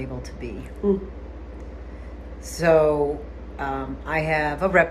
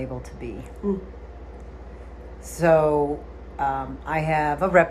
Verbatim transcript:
able to be. Mm. So um, I have a rep